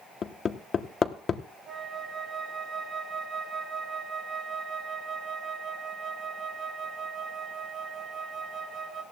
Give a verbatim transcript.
(no speech)